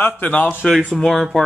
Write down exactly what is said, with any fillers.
And I'll show you some more parts.